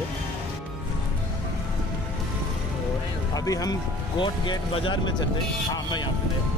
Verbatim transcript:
और अभी हम गोट गेट बाज़ार में चलते हैं। हाँ मैं यहाँ पे